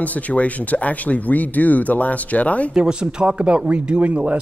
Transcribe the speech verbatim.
situation to actually redo The Last Jedi? There was some talk about redoing The Last